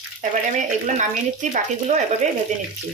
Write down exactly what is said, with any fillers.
এবারে আমি এগুলো নামিয়ে নিচ্ছি, বাকিগুলো এভাবে ভেজে নিচ্ছি।